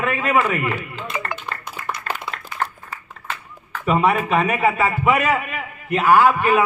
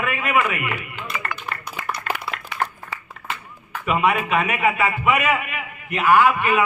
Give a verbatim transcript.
नहीं बढ़ रही है। तो हमारे कहने का तात्पर्य कि आपकी